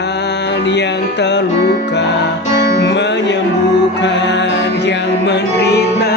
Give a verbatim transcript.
yang terluka, menyembuhkan yang menderita.